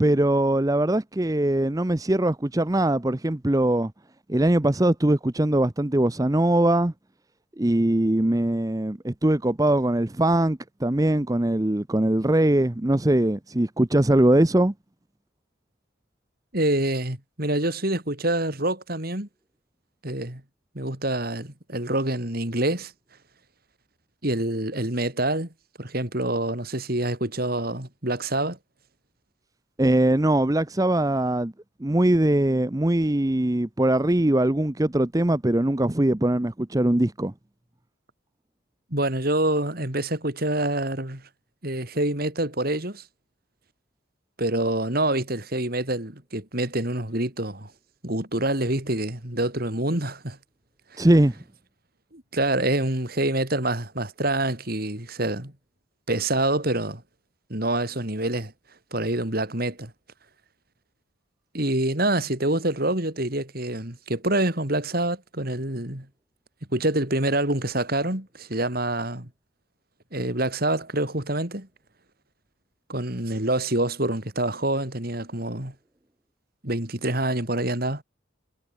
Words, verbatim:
pero la verdad es que no me cierro a escuchar nada. Por ejemplo, el año pasado estuve escuchando bastante bossa nova y me estuve copado con el funk también, con el, con el reggae. No sé si escuchás algo de eso. Eh, mira, yo soy de escuchar rock también. eh, Me gusta el, el rock en inglés y el, el metal. Por ejemplo, no sé si has escuchado Black Sabbath. Eh, no, Black Sabbath muy de, muy por arriba, algún que otro tema, pero nunca fui de ponerme a escuchar un disco. Bueno, yo empecé a escuchar eh, heavy metal por ellos, pero no, viste, el heavy metal que meten unos gritos guturales, viste, que de otro mundo. Sí, Claro, es un heavy metal más, más tranqui, o sea, pesado, pero no a esos niveles por ahí de un black metal. Y nada, si te gusta el rock, yo te diría que, que pruebes con Black Sabbath, con el... Escuchate el primer álbum que sacaron, que se llama eh, Black Sabbath, creo justamente, con el Ozzy Osbourne que estaba joven, tenía como veintitrés años, por ahí andaba.